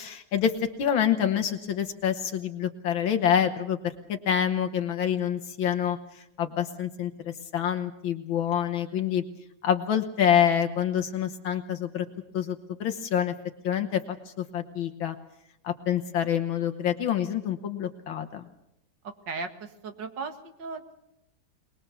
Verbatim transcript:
Ed effettivamente a me succede spesso di bloccare le idee proprio perché temo che magari non siano abbastanza interessanti, buone, quindi a volte quando sono stanca, soprattutto sotto pressione, effettivamente faccio fatica a pensare in modo creativo, mi sento un po' bloccata. Okay, a questo proposito